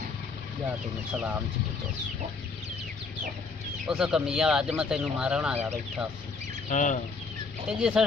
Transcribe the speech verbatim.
ਜਾ ਤੈਨੂੰ ਸਲਾਮ ਚ ਕਿਤੋਂ ਉਸ ਕਮੀਆ ਅੱਜ ਮੈਂ ਤੈਨੂੰ ਮਾਰਨ ਆਇਆ ਬੈਠਾ ਹਾਂ ਤੇ ਜਿਸ